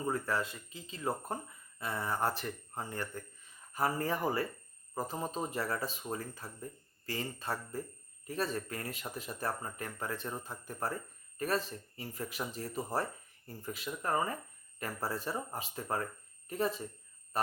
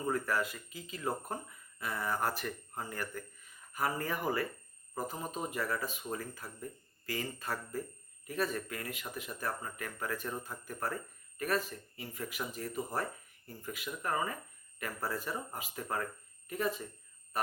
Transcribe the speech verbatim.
গুলিতে আসে কি কি লক্ষণ আছে হার্নিয়াতে। হার্নিয়া হলে প্রথমত জায়গাটা সোয়েলিং থাকবে, পেন থাকবে, ঠিক আছে। পেনের সাথে সাথে আপনার টেম্পারেচারও থাকতে পারে, ঠিক আছে। ইনফেকশন যেহেতু হয়, ইনফেকশনের কারণে টেম্পারেচারও আসতে পারে, ঠিক আছে।